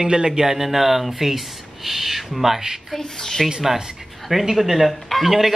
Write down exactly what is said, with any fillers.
Yung lalagyan na ng face mask. Face, face mask. Pero hindi ko dala. Yun yung